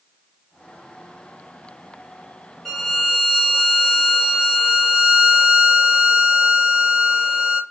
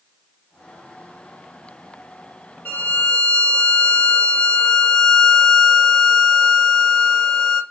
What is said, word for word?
(no speech)